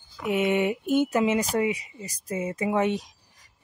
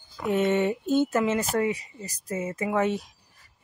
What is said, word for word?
Eh, y también estoy, este, tengo ahí